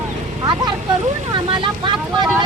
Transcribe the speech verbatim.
आधार करून आम्हाला पाच